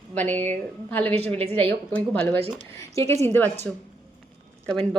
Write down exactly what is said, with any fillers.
মানে ভালোবেসে ফেলেছি। যাই হোক, ওকে আমি খুব ভালোবাসি। কে কে চিনতে পারছো কমেন্ট